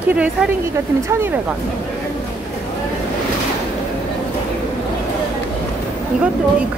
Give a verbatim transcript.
키로에 살인기 같으면 천이백 원. 이것도 이